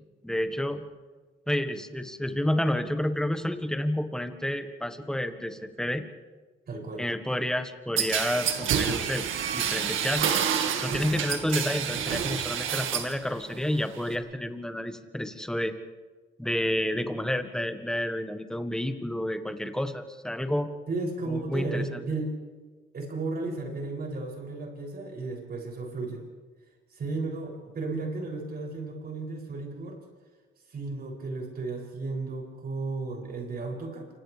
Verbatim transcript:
De hecho, no, y es, es, es bien bacano. De hecho, creo, creo que solo tú tienes un componente básico de, de C F D. Tal cual. En él podrías, podrías construir, no sé, diferentes chasis. No tienes que tener todo el detalle, entonces sería como solamente la forma de la carrocería y ya podrías tener un análisis preciso de, de, de cómo es la, la- la aerodinámica de un vehículo, de cualquier cosa. O sea, algo Sí, es mu- como muy tener interesante. bien, es como realizar bien el mallado sobre la pieza y después eso fluye. Sí, no, no, pero mira que no lo estoy haciendo con el de SolidWorks, sino que lo estoy haciendo con el de AutoCAD.